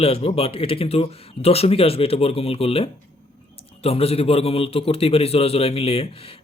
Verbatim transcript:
আসবো, বাট এটা কিন্তু দশমিক আসবে এটা বর্গমূল করলে। তো আমরা যদি বর্গমূল তো করতেই পারি জোড়া জোড়ায় মিলিয়ে,